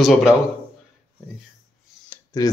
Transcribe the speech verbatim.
Zobral.